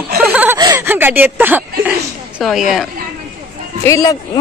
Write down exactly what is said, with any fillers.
కట్టేస్తా so ఇక వీళ్ళ